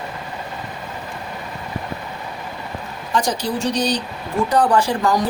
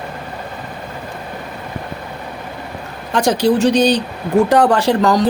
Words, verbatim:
আচ্ছা, কেউ যদি এই গোটা বাঁশের বাম্বু